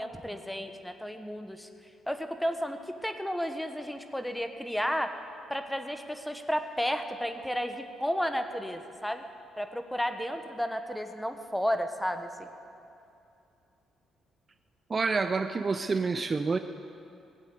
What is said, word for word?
presente, né, tão imundos. Eu fico pensando, que tecnologias a gente poderia criar para trazer as pessoas para perto, para interagir com a natureza, sabe? Para procurar dentro da natureza e não fora, sabe? Assim. Olha, agora que você mencionou,